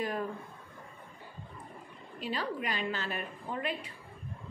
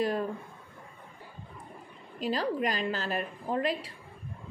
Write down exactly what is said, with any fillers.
uh, in a grand manner. All right.